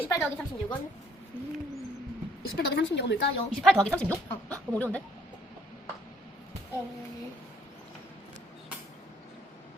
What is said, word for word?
이십팔 더하기 삼십육은 음... 이십팔 더하기 삼십육은 뭘까요? 이십팔 더하기 삼십육? 어. 헉, 너무 어려운데? 어...